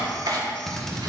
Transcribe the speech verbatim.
(no speech)